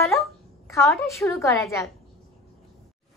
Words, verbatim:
চলো খাওয়াটা শুরু করা যাক।